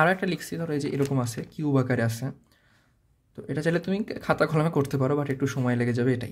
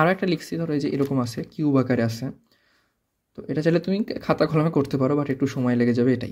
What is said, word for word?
আর একটা লিখছি ধরো এই যে এরকম আছে, কিউব আকারে আছে। তো এটা চাইলে তুমি খাতা কলমে করতে পারো, বাট একটু সময় লেগে যাবে এটাই।